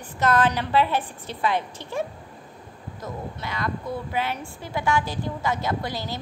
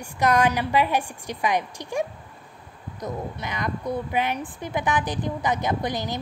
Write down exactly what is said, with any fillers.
इसका नंबर है sixty five. ठीक है, तो मैं आपको ब्रांड्स भी बता देती हूँ ताकि आपको लेने